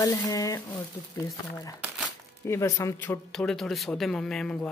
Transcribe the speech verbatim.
फल हैं और टूथपेस्ट वगैरह। ये बस हम छोटे थोड़े थोड़े सौदे मैं मंगवा